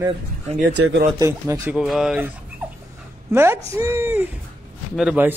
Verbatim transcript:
India check करवाते हैं Mexico का। मैक्सी मेरे भाई